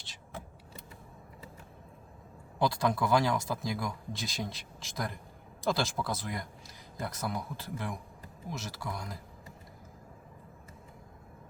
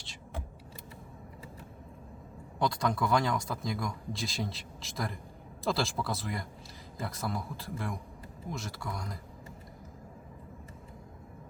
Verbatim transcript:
Od tankowania ostatniego dziesięć cztery. To też pokazuje, jak samochód był użytkowany.